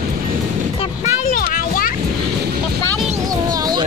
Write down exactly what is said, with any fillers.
Depan nih ayah. Depan ini ayah.